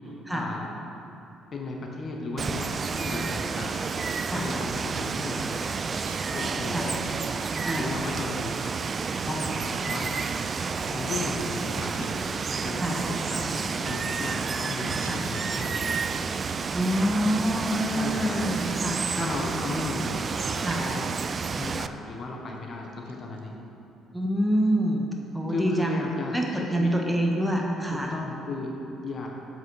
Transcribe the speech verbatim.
ค่ะเป็นในประเทศหรือว่าค่ะค่ะอาอ๋อค่ะค่ะอ๋อเออค่ะถ้าเราถ้าเราไม่มีค่ะหรือว่าเราไปไม่ได้ก็แค่ตอนนั้นเองอืมโอ้โฮคือดีจัง คือพยายามจะไม่กดใช้ชีวิตดันตัวเองด้วยค่ะถูกต้องคืออย่า